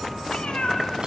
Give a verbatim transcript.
(no speech)